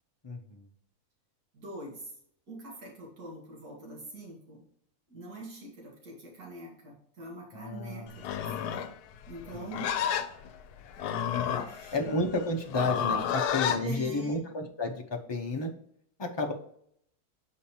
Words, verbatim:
Uhum. dois, o café que eu tomo por volta das cinco, não é xícara, porque aqui é caneca, então é uma Ah. caneca de café. Então É muita quantidade, né, de cafeína, ingerir muita É. quantidade de cafeína acaba